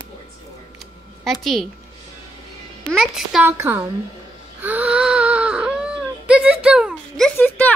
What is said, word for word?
Let's see. Match dot com. This is the this is the